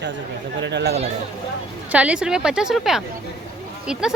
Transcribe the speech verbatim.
चालीस रुपये पचास रुपया इतना